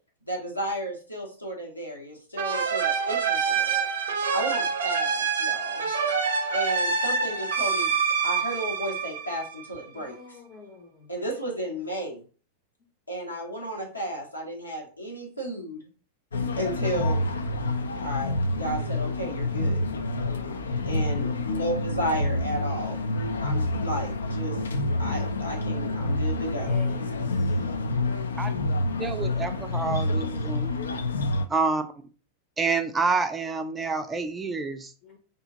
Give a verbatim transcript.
that desire is still sort of there. You're still sort of itching for it. I want to fast, y'all. And something just told me, I heard a little voice say fast until it breaks. And this was in May. And I went on a fast. I didn't have any food until I, God said, okay, you're good. And no desire at all. I'm like, just, I, I can, I'm good to go. I dealt with alcoholism, um, and I am now eight years